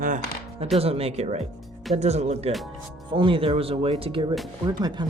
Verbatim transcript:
Ah, that doesn't make it right. That doesn't look good. If only there was a way to get rid... Where'd my pencil?